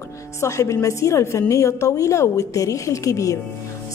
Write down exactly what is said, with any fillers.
صاحب المسيرة الفنية الطويلة والتاريخ الكبير.